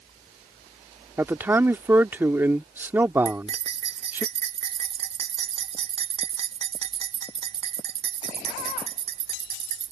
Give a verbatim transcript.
At the time referred to in Snowbound, she